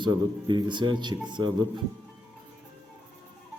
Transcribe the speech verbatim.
alıp bilgisayar çıktısı alıp